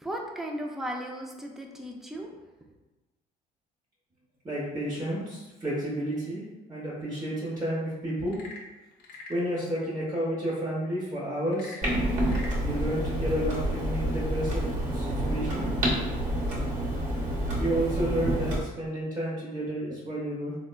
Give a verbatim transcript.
What kind of values did they teach you? like patience, flexibility, and appreciating time with people. When you're stuck in a car with your family for hours, you learn to get along and make the best of the situation. You also learn that spending time together is valuable